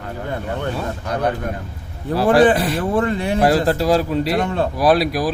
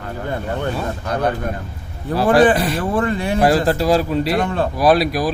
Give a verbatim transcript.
ఎవరు ఎవరు లేని వరకు ఉండి వాళ్ళు ఇంకెవరు